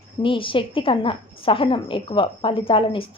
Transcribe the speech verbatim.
నీ శక్తి కన్నా సహనం ఎక్కువ ఫలితాలను ఇస్తుంది.